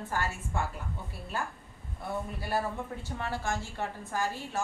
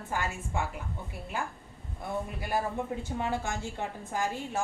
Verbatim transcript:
சாரீஸ் பார்க்கலாம். ஓகேங்களா, உங்களுக்கு எல்லாம் ரொம்ப பிடிச்சமான காஞ்சி காட்டன் சாரீ.